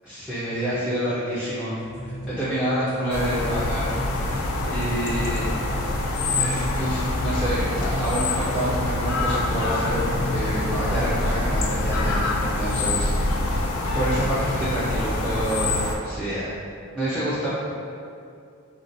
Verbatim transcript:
Sí, debería ser larguísimo. He terminado la temporada de Harry Potter y eh, pues, no sé, ahora me falta algunas cosas por hacer porque todavía hay cosas que me apetecen. Entonces, por esa parte estoy tranquilo, pero sí, me hubiese gustado